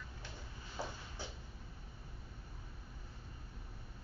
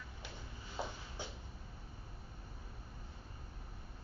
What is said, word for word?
(no speech)